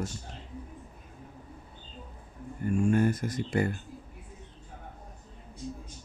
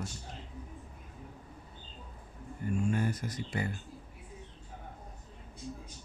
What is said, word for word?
En una de esas sí pega.